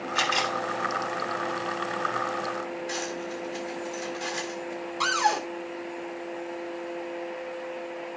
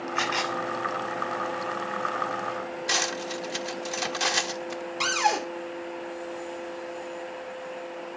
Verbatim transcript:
(no speech)